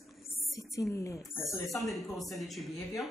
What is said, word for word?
Sitting less. So it's something called sedentary behavior.